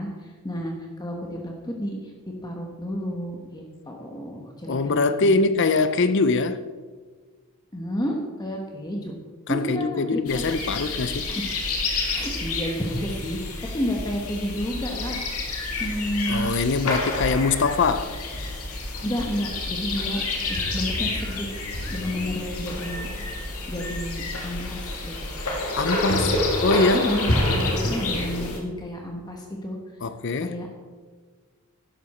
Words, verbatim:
Nah, kalau ketiplek tuh di diparut dulu gitu Oh, ceritanya berarti tuh. ini kayak keju ya? Hmm, kayak keju? Kan Enggak, keju-keju biasa diparut nggak sih? iya juga sih, tapi nggak kayak keju juga Kak. Hmm, Oh, ini berarti kayak Mustafa. enggak enggak, jadi dia bentuknya seperti benar-benar jadi jadi ampas gitu. Ampas. Oh iya. Mm-mm, mm-mm, jadi kayak ampas gitu, Oke. kayak